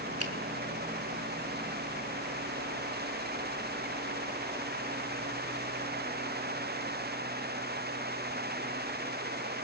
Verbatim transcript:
(no speech)